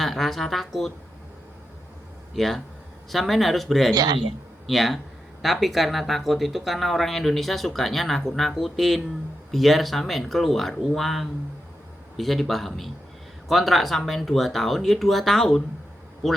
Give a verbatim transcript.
rasa takut. Ya, sampean harus berani. Ya, ya. ya. Tapi karena takut itu karena orang Indonesia sukanya nakut-nakutin biar sampean keluar uang. Bisa dipahami. Kontrak sampean dua tahun, ya dua tahun.